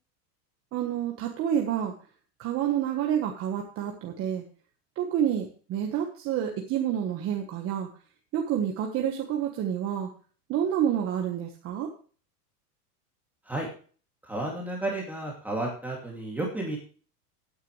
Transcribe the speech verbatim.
あの、例えば、川の流れが変わった後で、特に目立つ生き物の変化や、よく見かける植物には、どんなものがあるんですか？はい。川の流れが変わった後によく見